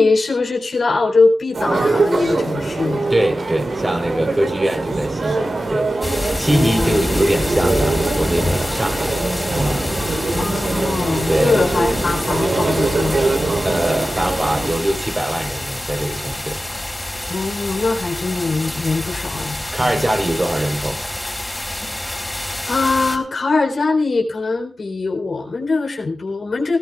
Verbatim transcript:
你是不是去到澳洲必导游的那个城市？对对，像那个歌剧院就在悉尼，对，悉尼就有点像咱们国内的上海。对，这个还繁华吗？呃，繁华有六七百万人在这个城市。哦，那还真的人人不少啊。卡尔加里有多少人口？啊，卡尔加里可能比我们这个省多，我们这